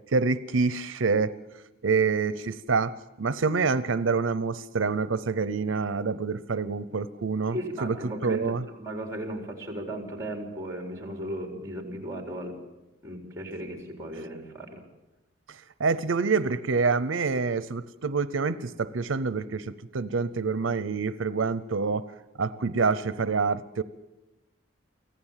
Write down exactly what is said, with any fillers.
ti arricchisce e ci sta. Ma secondo me anche andare a una mostra è una cosa carina da poter fare con qualcuno, Sì, anche probabilmente è soprattutto una cosa che non faccio da tanto tempo e mi sono solo disabituato al mm, piacere che si può avere nel farlo. Eh, ti devo dire perché a me, soprattutto poi ultimamente, sta piacendo perché c'è tutta gente che ormai frequento a cui piace fare arte.